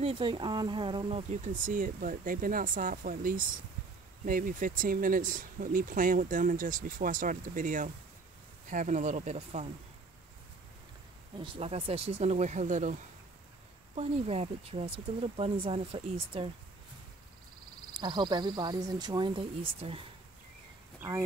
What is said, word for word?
anything on her. I don't know if you can see it, but they've been outside for at least maybe fifteen minutes with me playing with them, and just before I started the video, having a little bit of fun. And like I said, she's going to wear her little bunny rabbit dress with the little bunnies on it for Easter. I hope everybody's enjoying their Easter. I